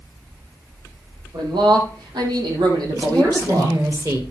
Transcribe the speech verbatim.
When law, I mean in Roman and Napoleon. It's worse than heresy.